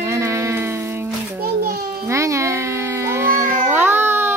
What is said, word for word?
Neneng. Neneng. Wow.